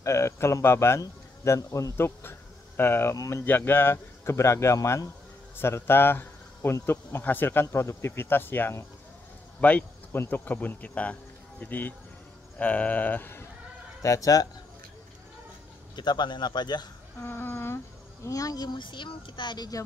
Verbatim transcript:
uh, kelembaban dan untuk uh, menjaga keberagaman serta untuk menghasilkan produktivitas yang baik untuk kebun kita. Jadi uh, Teh Aca, kita panen apa aja? Hmm, ini lagi musim, kita ada jambu